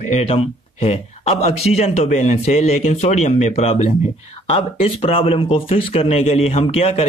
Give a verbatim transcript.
Atom है। अब oxygen तो बैलेंस है लेकिन सोडियम में प्रॉब्लम है। अब इस प्रॉब्लम को फिक्स करने के लिए हम क्या करें